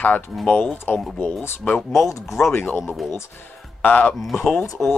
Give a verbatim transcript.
had mold on the walls, mold growing on the walls, uh, mold all